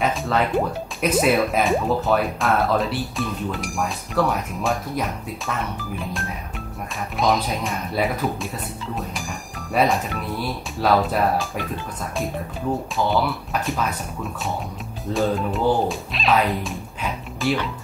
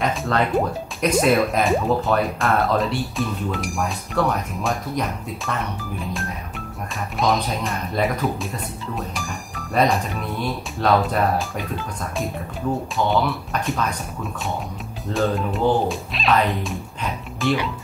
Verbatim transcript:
แอดไลน์กด Excel and PowerPoint are already in your device ก็หมายถึงว่าทุกอย่างติดตั้งอยู่ในนี้แล้วนะครับพร้อมใช้งานและก็ถูกลิขสิทธิ์ด้วยนะครับและหลังจากนี้เราจะไปฝึกภาษาอังกฤษกับลูกพร้อมอธิบายสรรพคุณของ Lenovo iPad Duo